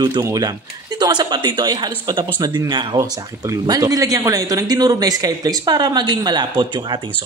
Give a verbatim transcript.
lutong ulam. Dito nga sa parte ito ay halos patapos na din nga ako sa aking pagluluto. Bali nilagyan ko lang ito ng dinurog na skyflakes para maging malapot yung ating sauce.